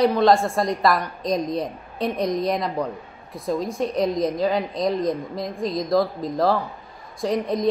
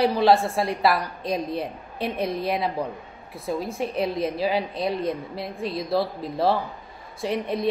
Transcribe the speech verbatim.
mula sa salitang alien, inalienable. So when you say alien, you're an alien, meaning you don't belong. So inalienable